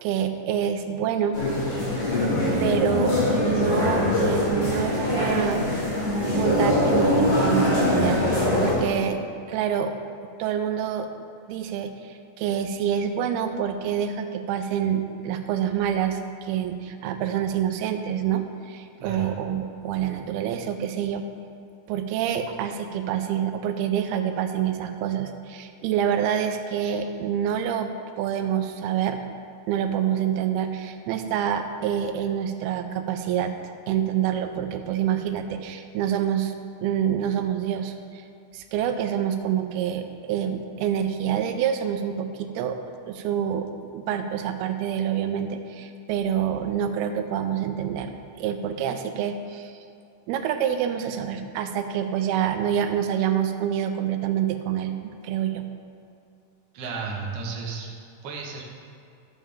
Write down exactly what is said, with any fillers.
que es bueno, pero no, no es para montarte en un porque, claro, todo el mundo dice que si es bueno, ¿por qué deja que pasen las cosas malas que a personas inocentes, ¿no? O, o, o a la naturaleza, o qué sé yo. ¿Por qué hace que pasen, o por qué deja que pasen esas cosas? Y la verdad es que no lo podemos saber, no lo podemos entender, no está eh, en nuestra capacidad entenderlo, porque pues imagínate, no somos, no somos Dios. Creo que somos como que eh, energía de Dios, somos un poquito su parte, o sea, parte de él obviamente, pero no creo que podamos entender el por qué, así que no creo que lleguemos a saber hasta que pues ya, no, ya nos hayamos unido completamente con él, creo yo. Claro, entonces puede ser.